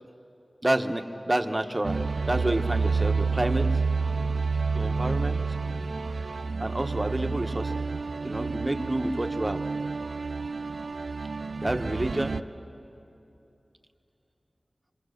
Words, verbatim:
That's na- that's natural. That's where you find yourself, your climate, your environment, and also available resources. You know, you make do with what you have. You have religion,